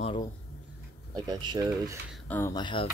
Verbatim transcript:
model like I showed. Um, I have